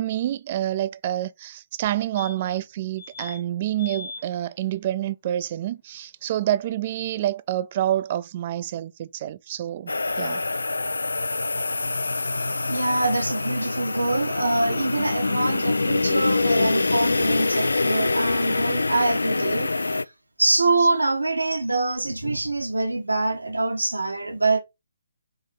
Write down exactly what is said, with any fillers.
me, uh, like uh, standing on my feet and being a uh, independent person. So that will be like uh, proud of myself itself. So yeah. Yeah, that's a beautiful goal. Uh, even I want a future where I'm confident, secure, and good at everything. So nowadays the situation is very bad at outside, but